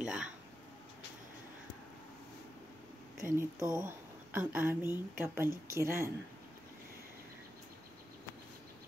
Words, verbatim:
Ganito ang aming kapaligiran.